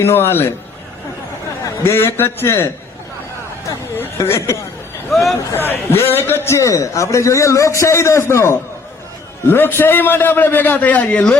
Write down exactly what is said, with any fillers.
નો હાલે બે એક જ છે બે એક જ છે આપણે જોઈએ લોકશાહી દોસ્તો લોકશાહી માટે આપણે ભેગા થયા છીએ.